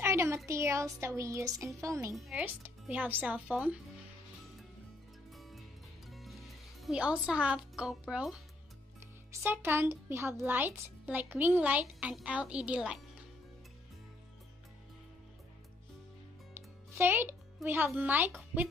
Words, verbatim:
are the materials that we use in filming. First, we have cell phone. We also have GoPro. Second, we have lights like ring light and L E D light. Third, we have mic with